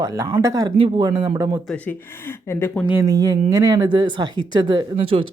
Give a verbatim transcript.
വല്ലാണ്ട് കരഞ്ഞു പോവാണ് നമ്മുടെ മുത്തശ്ശി. എൻ്റെ കുഞ്ഞെ നീ എങ്ങനെയാണിത് സഹിച്ചത് എന്ന് ചോദിച്ചു.